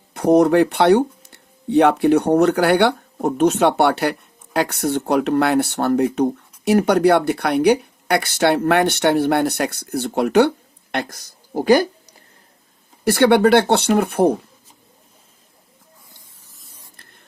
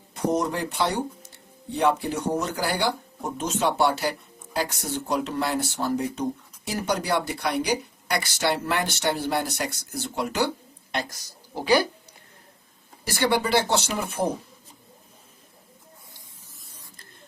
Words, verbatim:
Four by five, ये आपके लिए होमवर्क रहेगा। और दूसरा पार्ट है x is equal to minus one by two. इन पर भी आप दिखाएंगे x time minus times minus x is equal to x। Okay, इसके बाद बेटा क्वेश्चन नंबर फोर।